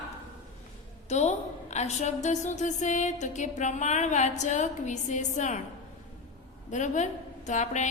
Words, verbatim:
તો આ શબ્દ શું થશે? તો કે પ્રમાણવાચક વિશેષણ. બરોબર? તો આપણે